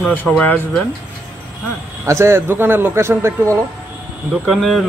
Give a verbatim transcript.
আপনারা সবাই আসবেন। হ্যাঁ, আচ্ছা দোকানের লোকেশনটা একটু বলো। দোকানের